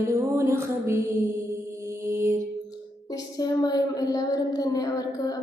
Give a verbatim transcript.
ഖബീർ. നിശ്ചയമായും എല്ലാവരും തന്നെ അവർക്ക്